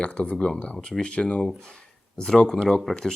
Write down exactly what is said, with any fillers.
jak to wygląda. Oczywiście no, z roku na rok praktycznie